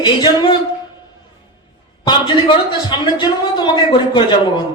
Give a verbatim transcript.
এই জন্ম পাপ যদি করো, তার সামনের জন্ম তোমাকে গরিব করে জন্মগ্রহণ